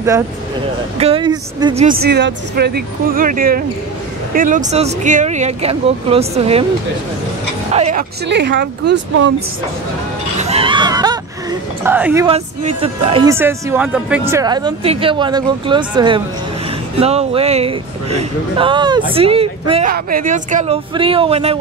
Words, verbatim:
That yeah. Guys, did you see that Freddy Krueger there? He looks so scary. I can't go close to him. I actually have goosebumps. uh, he wants me to. He says you want a picture. I don't think I want to go close to him. No way. Ah, sí. Me dio escalofrío when I